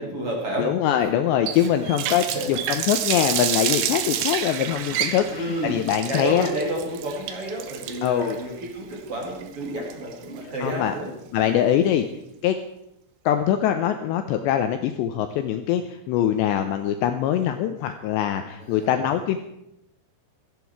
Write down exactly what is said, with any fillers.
phù hợp, phải không? Đúng rồi, đúng rồi, chứ mình không có dùng công thức nha, mình lại gì khác, gì khác là mình hông dùng công thức. Tại vì Ừm, bạn cái thấy đó á cái đó cũng có cái hay đó, bởi vì Ừ. tại vì cái công thức quá mức cứng nhắc mà mất thời Hông, gian mà nữa. mà bạn để ý đi, cái công thức á, nó nó thực ra là nó chỉ phù hợp cho những cái người nào mà người ta mới nấu hoặc là người ta nấu cái